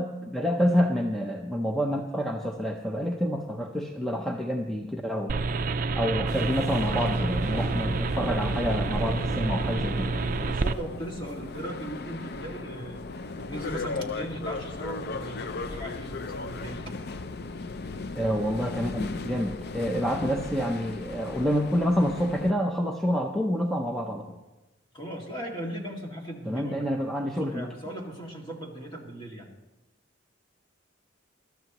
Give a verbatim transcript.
بدات ازهق من من موضوع ان انا اتفرج على مسلسلات، فبقالي كتير ما اتفرجتش الا لو حد جنبي كده، او او خارجين مثلا مع بعض نروح نتفرج على حاجه مع بعض في السينما او حاجه زي كده. كنت لسه هقول لك ايه رايك ننزل مثلا آه والله كان جامد. آه ابعت لي بس يعني آه، قول لي قول لي مثلا الصبح كده اخلص شغل على طول ونطلع مع بعض على طول. خلاص لا هيبقى بالليل بقى مثلا حفله تمام، لان انا بيبقى عندي شغل في يعني، الوقت. بس اقول لك بس عشان تظبط دنيتك بالليل يعني.